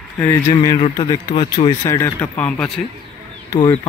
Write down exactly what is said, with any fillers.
এই যে মেন রোডটা দেখতে পাচ্ছ, ওই সাইডে একটা পাম্প আছে। তো ওই